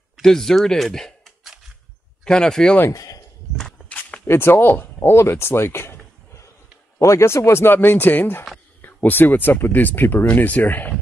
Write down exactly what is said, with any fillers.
deserted kind of feeling. It's all, all of it's like, well, I guess it was not maintained. We'll see what's up with these peeperoonies here.